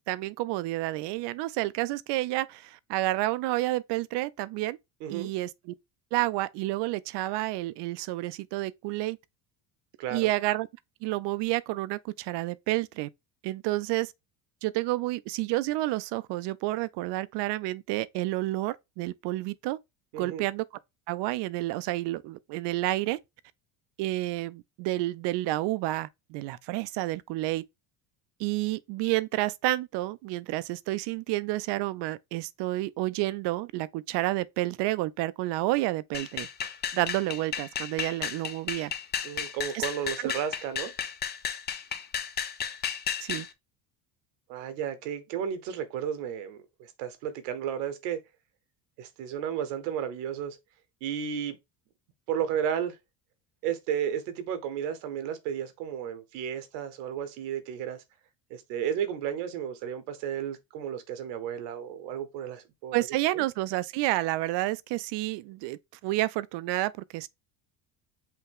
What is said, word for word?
también como odiada de ella, no sé, el caso es que ella agarraba una olla de peltre también Ujú. y, este, el agua y luego le echaba el el sobrecito de Kool-Aid y Claro. agarraba y lo movía con una cuchara de peltre. Entonces, yo tengo muy si yo cierro los ojos, yo puedo recordar claramente el olor del polvito Ujú. golpeando con agua y en el o sea, y lo en el aire, eh, del de la uva, de la fresa, del Kool-Aid. Y mientras tanto, mientras estoy sintiendo ese aroma, estoy oyendo la cuchara de peltre golpear con la olla de peltre, dándole vueltas cuando ella la lo movía. Ujú, como cuando lo se rasca, ¿no? Sí. Vaya, qué qué bonitos recuerdos me me estás platicando. La verdad es que, este, suenan bastante maravillosos. Y, por lo general, este este tipo de comidas también las pedías como en fiestas o algo así, de que dijeras, este: "Es mi cumpleaños y me gustaría un pastel como los que hace mi abuela", o algo por el as por Pues, el ella estilo. nos los hacía, la verdad es que sí, de fui afortunada porque s